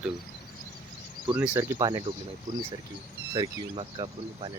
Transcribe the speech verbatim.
पूर्णी सरकी पाण्यात डुबली माहिती पूर्णी सरकी सरकी मक्का पूर्ण पाण्यात